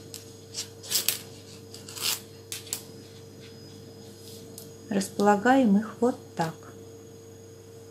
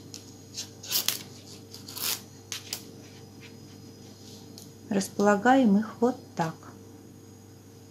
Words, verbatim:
Располагаем их вот так.